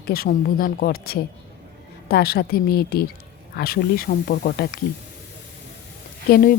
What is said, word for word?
কে সম্বোধন করছে, তার সাথে মেয়েটির আসলেই সম্পর্কটা কী? কেনই